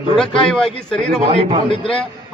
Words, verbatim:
ದೃಢಕಾಯವಾಗಿ ಶರೀರವನ್ನು ಇಟ್ಕೊಂಡಿದ್ರೆ